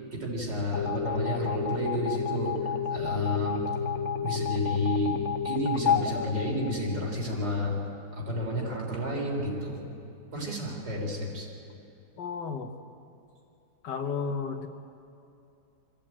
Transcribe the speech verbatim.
kita bisa apa namanya role play di situ, um, bisa jadi ini, bisa bisa kerja ini, bisa interaksi sama apa namanya karakter lain gitu, persis lah kayak The Sims. Oh, kalau